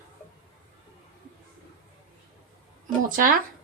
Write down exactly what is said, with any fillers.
মোচা